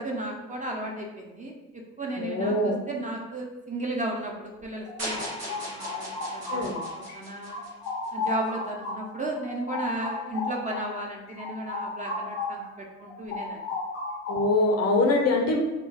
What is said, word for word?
అది నాకు కూడా అలవాటయిపోయింది. ఎక్కువ నేను వినాల్సి ఓహ్! వస్తే నాకు సింగిల్‌గా ఉన్నప్పుడు పిల్లలు స్కూల్‌కి హ్మ్. మన జాబ్‌లో తనుకున్నప్పుడు నేను కూడా ఇంట్లో పని అవ్వాలంటే నేను కూడా ఆ బ్లాక్ అండ్ వైట్ సాంగ్స్ పెట్టుకుంటూ వినేదాన్ని. ఓహ్! అవునండి. అంటే